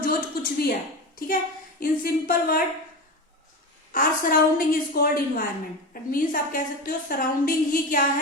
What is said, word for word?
जो कुछ भी है, ठीक है। In simple word are surrounding is called environment. It means आप कह सकते हो सराउंडिंग ही क्या है,